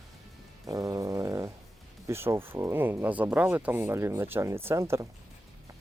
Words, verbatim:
Е, пішов, ну, нас забрали там на начальний центр.